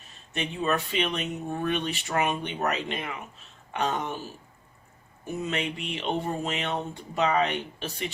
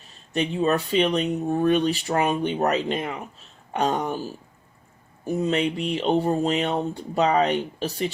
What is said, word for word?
that you are feeling really strongly right now. Um, maybe overwhelmed by a situation